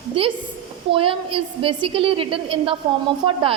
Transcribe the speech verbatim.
This poem is basically written in the form of a dialogue.